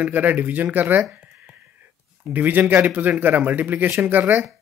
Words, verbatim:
कर रहा है, डिवीजन कर रहा है। डिवीजन क्या रिप्रेजेंट कर रहा है, मल्टीप्लीकेशन कर रहा है।